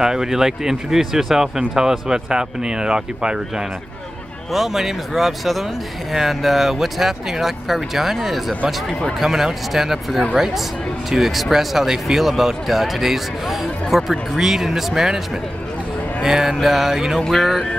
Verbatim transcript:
Uh, would you like to introduce yourself and tell us what's happening at Occupy Regina? Well, my name is Rob Sutherland, and uh, what's happening at Occupy Regina is a bunch of people are coming out to stand up for their rights, to express how they feel about uh, today's corporate greed and mismanagement. And uh, you know, we're